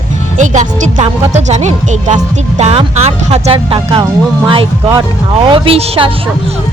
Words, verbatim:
এই গাছটির দাম কত জানেন? এই গাছটির দাম আট হাজার টাকা। ও মাই গড, অবিশ্বাস্য।